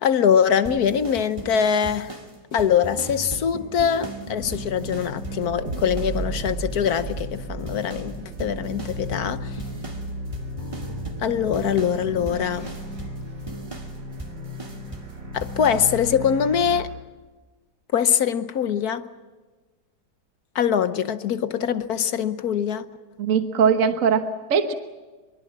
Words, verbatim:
Allora, mi viene in mente... Allora, se sud, adesso ci ragiono un attimo con le mie conoscenze geografiche che fanno veramente, veramente pietà. Allora, allora, allora. Eh, Può essere, secondo me, può essere in Puglia? A logica, ti dico, potrebbe essere in Puglia? Mi coglie ancora peggio.